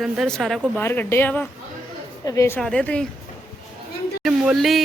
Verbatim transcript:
ਅੰਦਰ ਸਾਰਾ ਕੁਝ ਬਾਹਰ ਕੱਢਿਆ ਵਾ ਵੇਖ ਸਕਦੇ ਤੁਸੀਂ ਮੋਲੀ